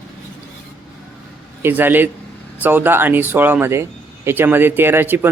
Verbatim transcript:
हे झाले चौदा आणि सोळा मध्ये. याच्यामध्ये तेराची पण